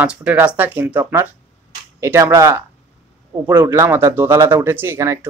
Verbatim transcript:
পাঁচ ফুটের রাস্তা, কিন্তু আপনার এটা আমরা উপরে উঠলাম অর্থাৎ দোতলাতে উঠেছি। এখানে একটু